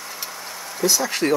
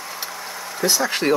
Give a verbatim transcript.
This actually